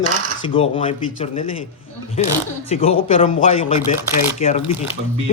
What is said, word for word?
No? Si Goku nga yung picture nila eh. Si Goku pero mukha yung kay, kay Kirby.